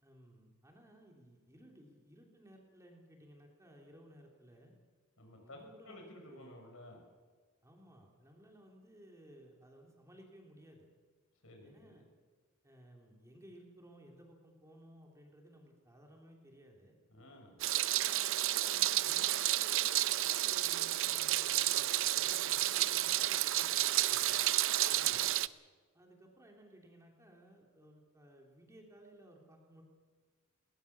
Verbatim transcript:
அம். ஆனா இருட்டு இருட்டு நேரத்துலன்னு கேட்டீங்கன்னாக்கா, இரவு நேரத்துல நம்ம ஒண்ணு கூட தட்டுன்னு வந்து வச்சுக்கிட்டு இருப்பாங்க உள்ள. ஆமா. நம்மளால வந்து அத வந்து சமாளிக்கவே முடியாது. சரி, ஏன்னா, சரி. அ எங்க இருக்கிறோம்? எந்த பக்கம் போணும்? அப்படின்றது நம்மளுக்கு சாதாரணமாவே தெரியாது. ஆ. அப்படி இருக்கும்போது தினசரி வாழ்க்கையில ம். அதுக்கப்புறம் என்னன்னு கேட்டீங்கன்னாக்கா, ஒரு க விடிய காலையில ஒரு பார்க்கும்போது